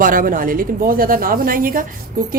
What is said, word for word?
बारह बना ले, लेकिन बहुत ज़्यादा ना बनाइएगा क्योंकि